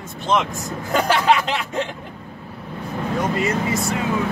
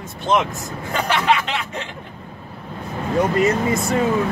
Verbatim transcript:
Plugs. You'll be in me soon.